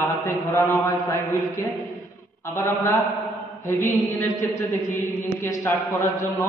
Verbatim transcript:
হাতে ঘোরানো হয় ফ্লাইহুইলকে। আবার আমরা হেভি ইঞ্জিনের ক্ষেত্রে দেখি ইঞ্জিনকে স্টার্ট করার জন্য